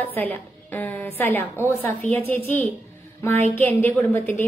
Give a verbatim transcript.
സലാം സലാം ഓ സഫിയ ചേച്ചി മായിക്ക് എന്റെ കുടുംബത്തിന്റെ